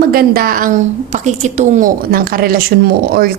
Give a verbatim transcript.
maganda ang pakikitungo ng karelasyon mo or